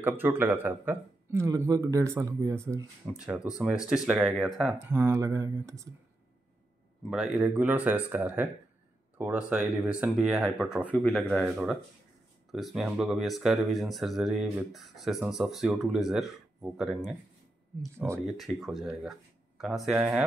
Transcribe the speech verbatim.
कब चोट लगा था आपका? लगभग डेढ़ साल हो गया सर। अच्छा, तो उस समय स्टिच लगाया गया था? हाँ, लगाया गया था सर। बड़ा इरेगुलर सा स्कार है, थोड़ा सा एलिवेशन भी है, हाइपरट्रॉफी भी लग रहा है थोड़ा। तो इसमें हम लोग अभी scar revision surgery with sessions of C O two laser वो करेंगे और ये ठीक हो जाएगा। कहाँ से आए हैं आप?